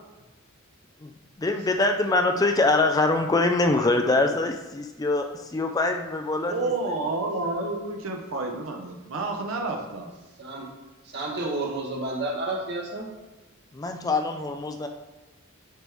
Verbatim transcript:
ببین به درد من و توی که عرق حروم کنیم نمیخوره، درصدش سی و پنج به بالا نیست. اوه اون که فایده نداره. من آخه نرفتم سمت هرمز و بندر نرفتی اصلا؟ من تا الان هرمز نه